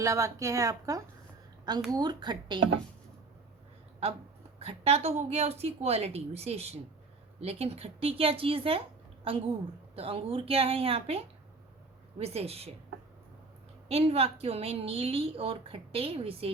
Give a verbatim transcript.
अगला वाक्य है आपका, अंगूर खट्टे हैं। अब खट्टा तो हो गया उसकी क्वालिटी, विशेषण, लेकिन खट्टी क्या चीज़ है? अंगूर। तो अंगूर क्या है यहाँ पे? विशेषण। इन वाक्यों में नीली और खट्टे विशेषण